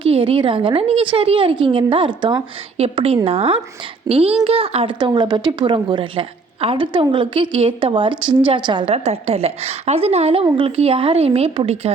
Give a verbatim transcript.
எறிகிறாங்கன்னா நீங்கள் சரியாக இருக்கீங்கன்னு தான் அர்த்தம். எப்படின்னா, நீங்கள் அடுத்தவங்கள பற்றி புறங்கூறலை, அடுத்தவங்களுக்கு ஏற்றவாறு சிஞ்சாச்சால்ரா தட்டலை, அதனால உங்களுக்கு யாரையுமே பிடிக்காது.